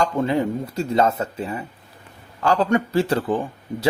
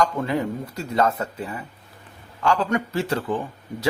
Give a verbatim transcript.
आप उन्हें मुक्ति दिला सकते हैं। आप अपने पितृ को